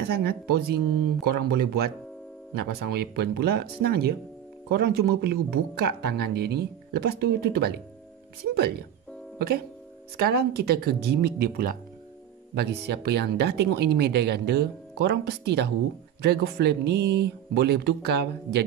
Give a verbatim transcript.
sangat posing korang boleh buat. Nak pasang weapon pula senang je. Korang cuma perlu buka tangan dia ni, lepas tu tutup balik. Simple je. Okay, sekarang kita ke gimmick dia pula. Bagi siapa yang dah tengok anime Dai Ganda, korang pasti tahu Dragon Flame ni boleh bertukar jadi